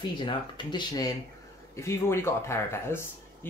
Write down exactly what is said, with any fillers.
feeding up, conditioning. If you've already got a pair of betters,